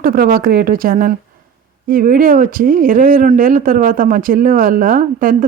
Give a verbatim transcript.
To ప్రభా creative channel. ఈ video వచ్చి ఇరవై రెండేళ్ల తర్వాత మా చెల్లి వాళ్ళ టెన్త్